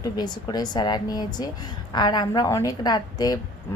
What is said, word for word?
একটু বেশি করে স্যালাড নিয়েছি। আর আমরা অনেক রাতে